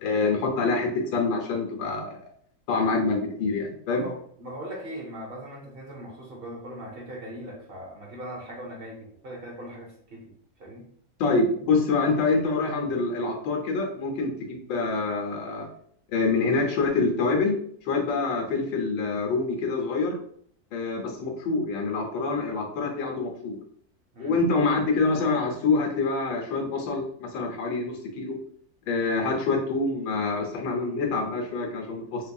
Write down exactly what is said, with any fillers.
آه، نحط عليها حته سمنه عشان تبقى طعم اجمل بكتير يعني، فاهم؟ طب ما بقول لك ايه، ما بدل ما انت تنزل مخصوص والجو ده كله، مع كده كده جاي لك، فما اجيب انا الحاجه وانا جاي لي كده كده، كل حاجه في سكتي، فاهمني؟ طيب بص بقى، انت انت رايح عند العطار كده، ممكن تجيب آه، آه، من هناك شويه التوابل، شويه بقى فلفل آه، رومي كده صغير، آه، بس مبشور يعني، العطار العطار هتلاقيه عنده مبشور. امم. وانت ومعدي كده مثلا على السوق، هات لي بقى شويه بصل مثلا حوالي نص كيلو، آه، هات شويه توم، آه، بس احنا هنتعب بقى شويه عشان نفصل.